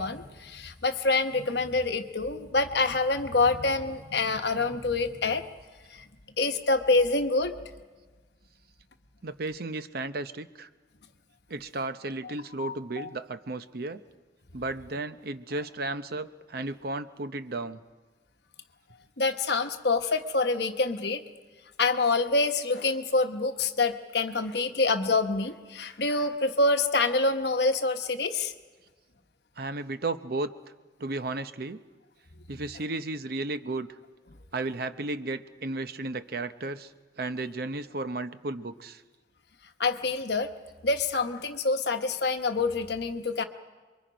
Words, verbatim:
on. My friend recommended it too, but I haven't gotten uh, around to it yet. Is the pacing good? The pacing is fantastic. It starts a little slow to build the atmosphere, but then it just ramps up and you can't put it down. That sounds perfect for a weekend read. I'm always looking for books that can completely absorb me. Do you prefer standalone novels or series? I am a bit of both, to be honestly. If a series is really good, I will happily get invested in the characters and their journeys for multiple books. I feel that there's something so satisfying about returning to characters